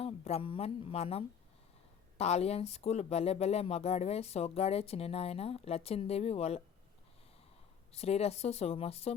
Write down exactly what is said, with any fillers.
బ్రహ్మన్, మనం, టాలియన్ స్కూల్, భలే భలే మగాడివై, సోగ్గాడే చిన్ననాయన, లచ్చిందేవి, ఒల శ్రీరస్సు శుభమస్సు,